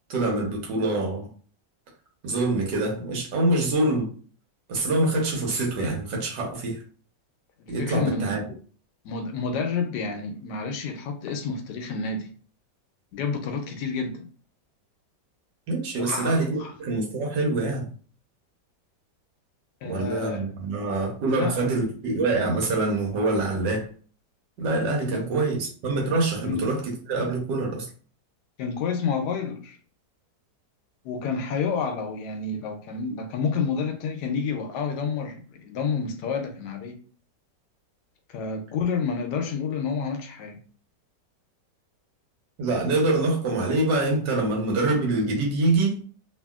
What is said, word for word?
طلع من البطولة ظلم كده، مش أو مش ظلم، بس لو ما خدش فرصته يعني ما خدش حقه فيها، الفكرة يطلع ان بالتعادل. مد- مدرب يعني معلش يتحط اسمه في تاريخ النادي، جاب بطولات كتير جدا ماشي، بس وحقق. الأهلي كان مستواه حلو يعني. ولا آه ما كولر خد لا، الفريق واقع مثلا وهو اللي علاه؟ لا، الأهلي كان كويس، كان مترشح لبطولات كتير قبل كولر أصلا. كان كويس مع فايلر، وكان هيقع لو يعني لو كان لو كان ممكن مدرب تاني كان يجي يوقعه، يدمر يدمر مستواه اللي كان عليه. فكولر ما نقدرش نقول ان هو ما عملش حاجه. لا، نقدر نحكم عليه بقى امتى؟ لما المدرب الجديد يجي